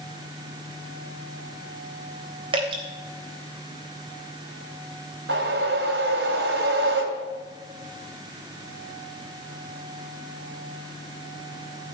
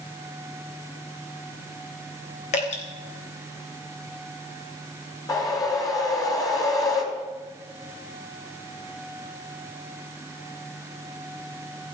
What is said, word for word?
(no speech)